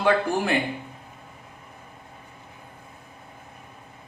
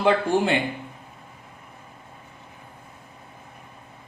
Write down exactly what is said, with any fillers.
number two में